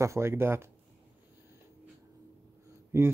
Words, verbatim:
stuff like that.